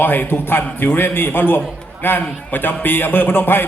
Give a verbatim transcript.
ขอให้ทุกท่านที่เรียนนี่มารวมงานประจำปีอำเภอพนมไพร